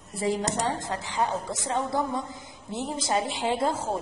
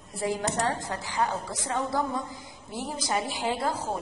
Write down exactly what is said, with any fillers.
زي مثلا فتحة أو كسر أو ضمة، بيجي مش عليه حاجة خالص.